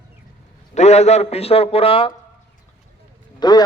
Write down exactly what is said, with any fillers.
দুই হাজাৰ বিশৰ পৰা দুই